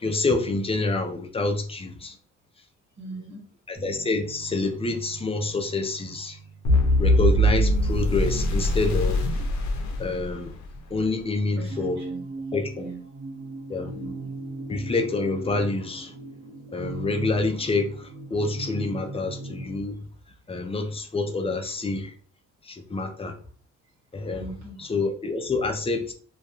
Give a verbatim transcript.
yourself in general without guilt. Mhm. As I said, celebrate small successes, recognize progress instead of um, only aiming for perfection. Yeah. Reflect on your values. Um, regularly check what truly matters to you, um, not what others say should matter. Um, so also accept